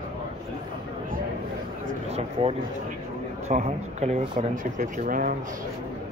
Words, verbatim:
Some forty. Uh-huh. Caliber currency fifty rounds.